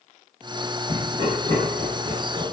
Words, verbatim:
(no speech)